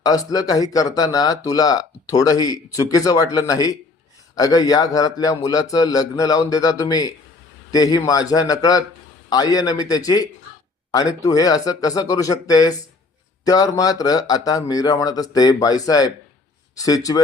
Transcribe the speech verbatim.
असलं काही करताना तुला थोडंही चुकीचं वाटलं नाही? अगं, या घरातल्या मुलाचं लग्न लावून देता तुम्ही, तेही माझ्या नकळत. आई आहे ना मी त्याची, आणि तू हे असं कसं करू शकतेस? त्यावर मात्र आता मीरा म्हणत असते, बाईसाहेब सिच्युएशन